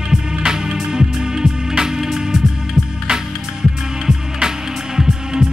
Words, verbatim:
(no speech)